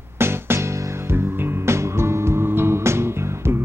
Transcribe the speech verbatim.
(no speech)